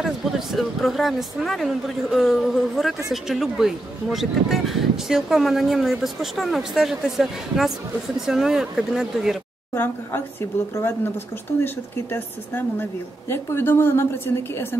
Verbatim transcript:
Зараз будуть в програмі сценарію будуть говоритися, що будь-який може піти, цілком анонімно і безкоштовно обстежитися. У нас функціонує кабінет довіри. У рамках акції було проведено безкоштовний швидкий тест системи на ВІЛ. Як повідомили нам працівники ес ем